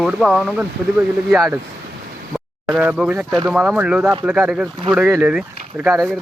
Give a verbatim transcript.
थोड भावानं गणपती बघितलं की याडच. बघू शकता, तुम्हाला म्हणलं होतं आपलं कार्यकर्ते पुढे गेले तर कार्यकर्ते